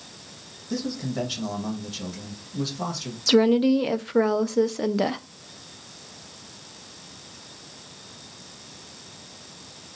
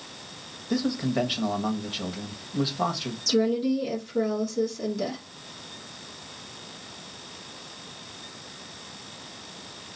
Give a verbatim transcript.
This was conventional among the children, and was fostered serenity of paralysis and death.